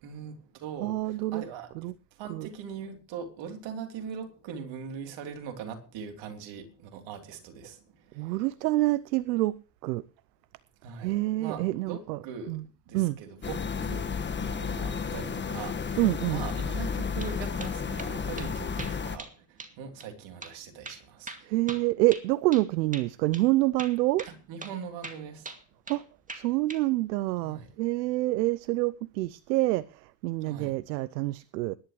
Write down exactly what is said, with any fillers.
うーんと、ハードロック、あれは一ロッ般ク。的に言うと、オルタナティブロックに分類されるのかなっていう感じのアーティストです。オルタナティブロック。はい。へえ、え、まあ、ロッなんか、うクん、うん、ですけど、ポップがあったりとか、うん、うん。まあ、いろんな曲やってますよね。アカデミックとかも最近は出してたりします。へえ、え、どこの国のですか？日本のバンド？日本のバンドです。あ、そうなんだ。はい。へえ、え、それをコピーして、みんなはい。で、じゃあ楽しく